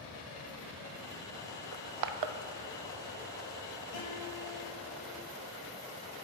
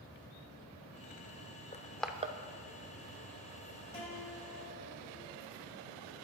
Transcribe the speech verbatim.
(no speech)